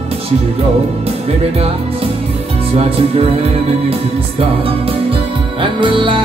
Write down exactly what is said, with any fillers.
She did go, maybe not. So I took her hand and you couldn't stop. And we laughed.